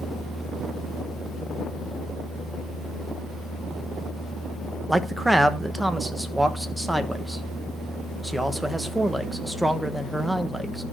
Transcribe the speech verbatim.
Like the crab, the Thomisus walks sideways. She also has forelegs, stronger than her hind legs,